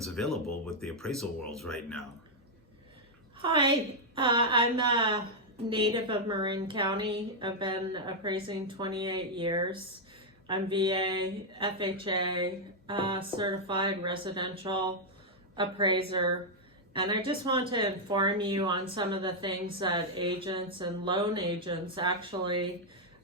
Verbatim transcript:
available with the appraisal worlds right now. Hi, uh, I'm a native of Marin County. I've been appraising twenty-eight years. I'm V A, F H A, uh, certified residential appraiser. And I just want to inform you on some of the things that agents and loan agents actually